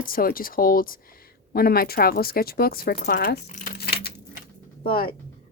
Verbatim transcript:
so it just holds one of my travel sketchbooks for class. But